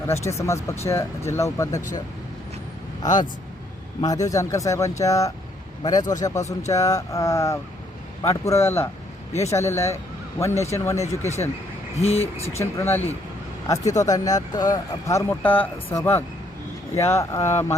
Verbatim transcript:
राष्ट्रीय समाज पक्ष जिल्हा उपाध्यक्ष। आज महादेव जानकर साहेबांच्या बऱ्याच वर्षापासूनच्या पाठपुराव्याला यश आलेलं आहे। वन नेशन वन एज्युकेशन ही शिक्षण प्रणाली अस्तित्वात आणण्यात फार मोठा सहभाग या